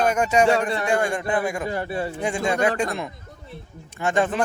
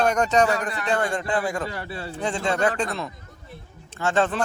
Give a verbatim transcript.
টাকা বাইর করো টাকা বাইর করো টাকা বাইর করো টাকা বাইর করো এই যে ব্যাগটা দিমু আদা